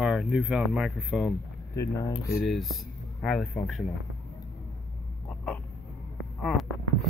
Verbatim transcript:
Our newfound microphone did nice. It is highly functional.